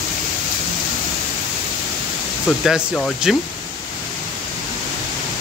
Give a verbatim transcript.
So that's your gym.